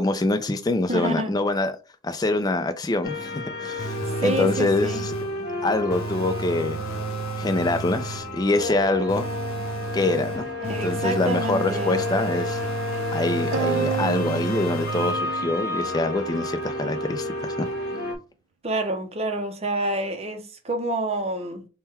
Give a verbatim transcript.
como si no existen, no, se van, a, no van a hacer una acción. Sí, entonces sí, sí. algo tuvo que generarlas, y ese algo, ¿qué era, no? Entonces la mejor respuesta es, hay, hay algo ahí de donde todo surgió, y ese algo tiene ciertas características, ¿no? Claro, claro, o sea, es como